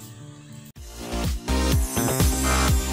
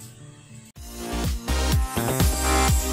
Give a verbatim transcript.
(no speech)